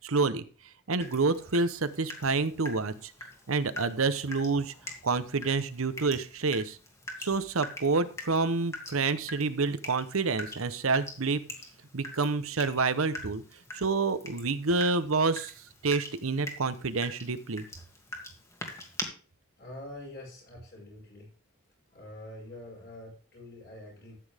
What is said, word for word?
slowly, and growth feels satisfying to watch, and others lose confidence due to stress. So support from friends rebuild confidence, and self-belief become survival tool. So vigor was test inner confidence deeply. Uh, yes, absolutely. Uh, you're uh, truly, I agree.